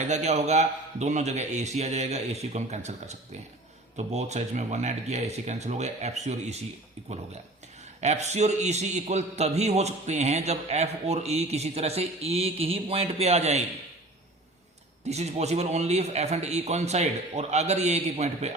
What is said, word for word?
फायदा क्या होगा, दोनों जगह ए सी आ जाएगा, ए सी को हम कैंसिल कर सकते हैं। तो बोथ साइड्स में वन ऐड किया, ए सी कैंसिल हो गया, एफ सी और ई सी इक्वल हो गया। एफ सी और ई सी इक्वल तभी हो सकते हैं जब एफ और ई किसी तरह से एक ही पॉइंट पे आ जाए। This is possible only if F and E coincide, और अगर ये एक ही पॉइंट पे